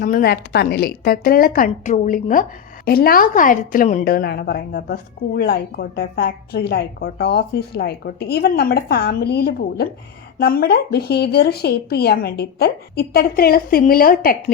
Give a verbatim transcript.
നമ്മൾ നേരത്തെ പറഞ്ഞില്ലേ ഇത്തരത്തിലുള്ള കൺട്രോളിങ് എല്ലാ കാര്യത്തിലും ഉണ്ട് എന്നാണ് പറയുന്നത്. അപ്പോൾ സ്കൂളിലായിക്കോട്ടെ, ഫാക്ടറിയിലായിക്കോട്ടെ, ഓഫീസിലായിക്കോട്ടെ, ഈവൻ നമ്മുടെ ഫാമിലിയിൽ പോലും നമ്മുടെ ബിഹേവിയർ ഷേപ്പ് ചെയ്യാൻ വേണ്ടിയിട്ട് ഇത്തരത്തിലുള്ള സിമിലർ ടെക്നിക്സ്